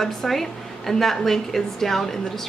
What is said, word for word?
website, and that link is down in the description.